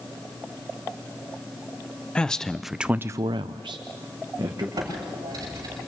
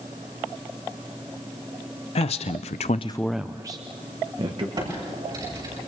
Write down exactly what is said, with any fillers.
Asked him for twenty-four hours. After